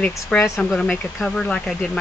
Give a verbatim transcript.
Express. I'm going to make a cover like I did my